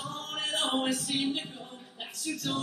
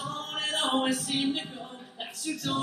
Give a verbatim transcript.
on, it always seemed to go. That's your tone.